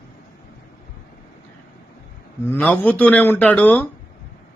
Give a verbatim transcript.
నవ్వుతూనే ఉంటాడు.